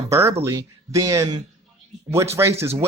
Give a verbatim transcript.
verbally, then which race is what?